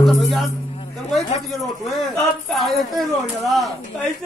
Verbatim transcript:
भैया तो वही खर्च करो तुम्हें आए थे लो जरा